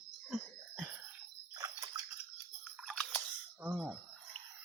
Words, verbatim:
Oh.